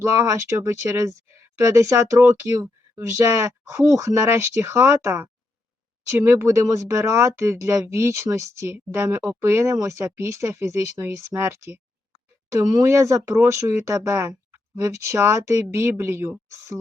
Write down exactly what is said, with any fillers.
блага, щоб через п'ятдесят років вже хух, нарешті хата, чи ми будемо збирати для вічності, де ми опинимося після фізичної смерті. Тому я запрошую тебе вивчати Біблію,